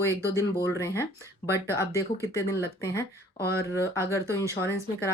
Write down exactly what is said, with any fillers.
वो एक दो दिन बोल रहे हैं, बट अब देखो कितने दिन लगते हैं। और अगर तो इंश्योरेंस में करा